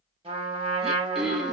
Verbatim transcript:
(no speech)